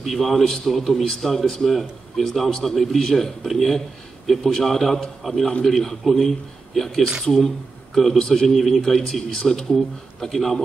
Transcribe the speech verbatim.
Bývá, než z tohoto místa, kde jsme hvězdám snad nejblíže v Brně, je požádat, aby nám byli náklony, jak jezdcům k dosažení vynikajících výsledků, tak i nám